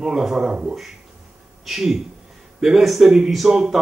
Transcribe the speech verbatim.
non la farà Washington. C. Deve essere risolta